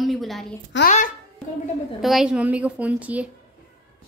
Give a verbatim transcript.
Mummy बुला रही है। हाँ तो गाइस मम्मी को फोन चाहिए।